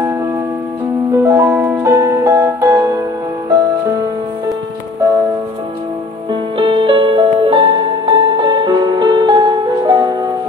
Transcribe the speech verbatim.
(no speech)